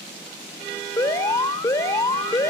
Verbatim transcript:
(no speech)